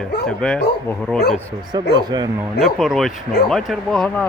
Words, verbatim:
Тебе, Богородицю, всеблаженну, непорочну, Матір Бога нашу,